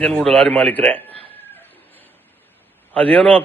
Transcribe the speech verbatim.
ಜನ ಕೂಡ ಲಾರಿ ಮಾಲೀಕರೇ, ಅದೇನೋ